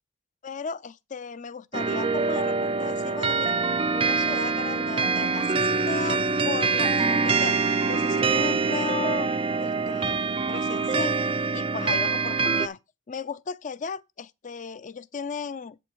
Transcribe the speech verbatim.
Pero, este, me gustaría como de repente decir, bueno, mira, una ciudad grande donde así sea por la razón que sea, necesito un empleo, este, presencial y pues hay más oportunidades. Me gusta que allá, este, ellos tienen